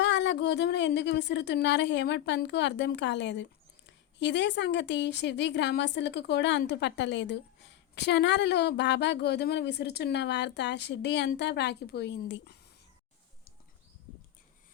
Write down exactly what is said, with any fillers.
అలా గోధుమలు ఎందుకు విసురుతున్నారో హేమంత్ పంత్కు అర్థం కాలేదు. ఇదే సంగతి షిర్డీ గ్రామస్తులకు కూడా అంతుపట్టలేదు. క్షణాలలో బాబా గోధుమలు విసురుచున్న వార్త షిర్డీ అంతా ప్రాకిపోయింది.